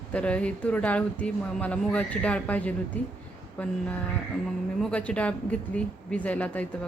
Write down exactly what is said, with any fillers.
तर ही तूर डाळ होती, मग मला मुगाची डाळ पाहिजे होती, पण मग मी मुगाची डाळ घेतली भिजायला. आता इथं